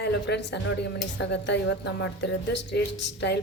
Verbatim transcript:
Hello friends, ಸಣ್ಣ ಅಡುಗೆ ಮನೆಗೆ ಸ್ವಾಗತ. ಇವತ್ತು ನಾವು ಮಾಡ್ತಿರೋದು ಸ್ಟ್ರೀಟ್ ಸ್ಟೈಲ್